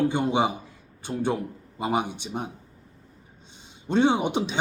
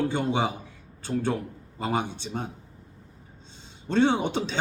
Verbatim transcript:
경우가 종종 왕왕 있지만 우리는 어떤 대